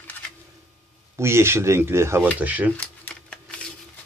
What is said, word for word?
Bu yeşil renkli hava taşı.